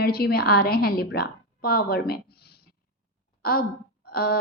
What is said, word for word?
Energy में आ रहे हैं लिब्रा, पावर में। अब